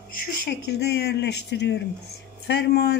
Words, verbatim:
şu şekilde yerleştiriyorum. Fermuar